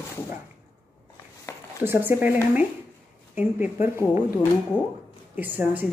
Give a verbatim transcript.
होगा। तो सबसे पहले हमें इन पेपर को दोनों को इस तरह से